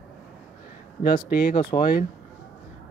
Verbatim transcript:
Just take a soil